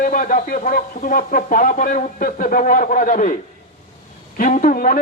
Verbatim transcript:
জাতীয় সড়ক শুধুমাত্র পারাপারের উদ্দেশ্যে ব্যবহার করা যাবে, কিন্তু মনে